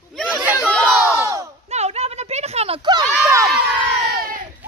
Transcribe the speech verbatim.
Musical! Nou, laten we naar binnen gaan dan. Kom, kom!